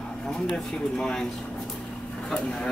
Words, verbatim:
I wonder if he would mind cutting that out.